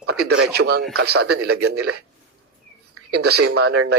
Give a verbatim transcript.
Pati diretsyo ng kalsada nilagyan nila. In the same manner na